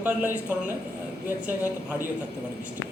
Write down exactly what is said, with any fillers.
Localised ধরনের দু এক জায়গায় হয়তো ভারীও থাকতে পারে বৃষ্টি।